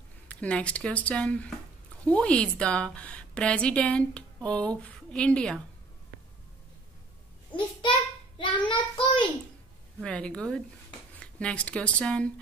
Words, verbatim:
Next question. Who is the President of India? Mister Ramnath Kovind. Very good. Next question.